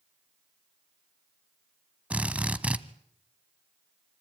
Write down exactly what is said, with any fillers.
(no speech)